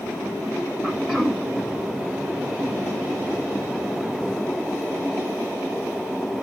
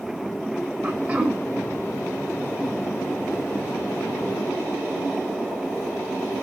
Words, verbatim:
(no speech)